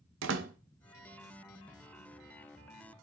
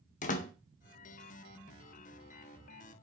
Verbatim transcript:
(no speech)